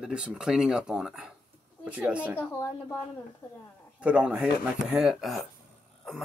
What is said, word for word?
to do some cleaning up on it. We what you guys think? Make a hole in the bottom and put it on our head. Put it on a hat, make a hat. Uh,